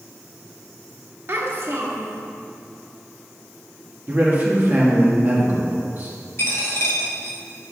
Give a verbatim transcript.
You read a few family medical books.